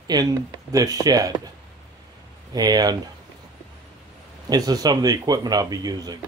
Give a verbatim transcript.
in this shed, and this is some of the equipment I'll be using.